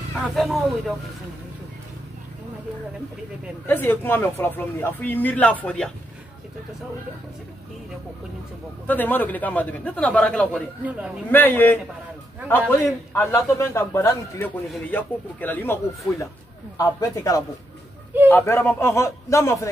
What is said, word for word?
Ah, fais-moi oui donc. Est-ce que comment me fala fala ni afu yimir la fodia. Tata ma do ke ka ma de. Ne tana baraka la ko de. Mais ye a ko ni Allah to ben ka gbada ni tile ko ni ya ko ko kala li ma ko foila. A bete kala bo. A bera ma oh na ma